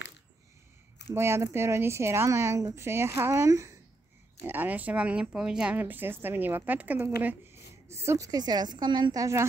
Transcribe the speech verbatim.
bo ja dopiero dzisiaj rano jakby przyjechałem, ale jeszcze wam nie powiedziałam, żebyście zostawili łapeczkę do góry, subskrypcję oraz komentarza.